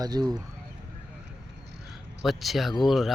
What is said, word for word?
બાજુ વચ્ચે આ ગોળ